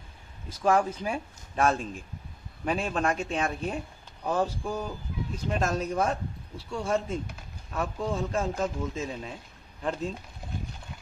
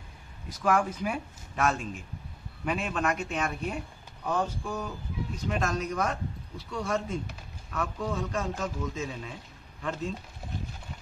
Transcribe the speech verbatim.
इसको आप इसमें डाल देंगे। मैंने ये बना के तैयार रखी है और उसको इसमें डालने के बाद उसको हर दिन आपको हल्का हल्का घोलते रहना है हर दिन।